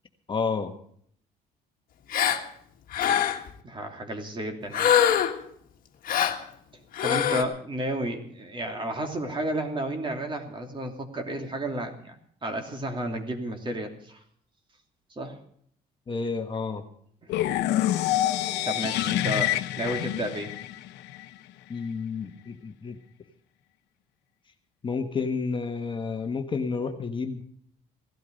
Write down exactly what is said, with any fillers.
آه. ح حاجة لذيذة جدًا يعني. طب أنت ناوي يعني على حسب الحاجة اللي إحنا ناويين نعملها، إحنا لازم نفكّر إيه الحاجة اللي ه يعني على أساسها إحنا هنجيب الmaterial صح؟ إيه آه. طب ماشي، أنت ناوي تبدأ بإيه؟ ممكن آه، ممكن نروح نجيب